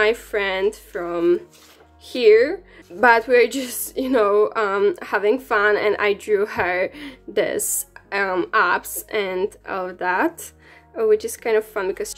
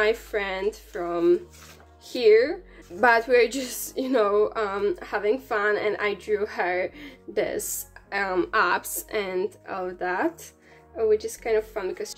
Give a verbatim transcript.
my friend from here, but we're just, you know, um, having fun, and I drew her this um, apps and all of that, which is kind of fun because